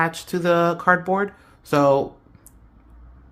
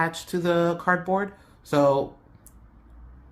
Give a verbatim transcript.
attached to the cardboard. So